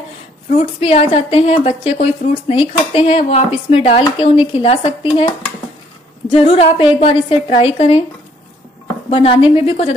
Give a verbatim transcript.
Fruits भी आ जाते हैं। बच्चे कोई फ्रूट्स नहीं खाते हैं, वो आप इसमें डाल के उन्हें खिला सकती हैं। जरूर आप एक बार इसे ट्राई करें, बनाने में भी कुछ